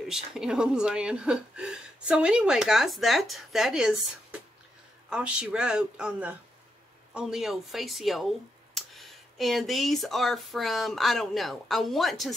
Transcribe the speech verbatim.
You know what I'm saying? So anyway, guys, that that is all she wrote on the on the old facio. And these are from, I don't know. I want to